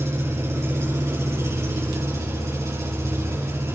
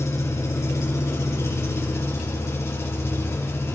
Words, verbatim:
(no speech)